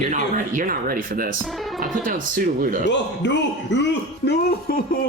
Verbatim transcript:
You're not ready. You're not ready for this. I'll put down Sudowoodo. Oh, no, no, no.